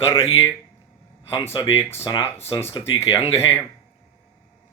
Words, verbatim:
कर रही है। हम सब एक संस्कृति के अंग हैं।